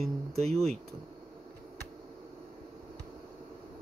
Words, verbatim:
Entah itu.